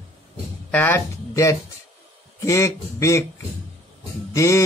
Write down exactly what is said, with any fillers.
at, that, cake, bake, day,